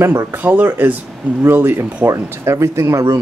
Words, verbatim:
Remember, color is really important. Everything in my room